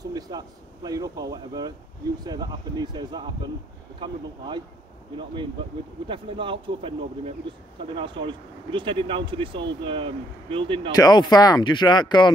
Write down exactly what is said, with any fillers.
somebody starts playing up or whatever, you say that happened, he says that happened, the camera don't lie, you know what I mean? But we're, we're definitely not out to offend nobody, mate. We're just telling our stories. We're just heading down to this old um, building now. To Old Farm, just right corner.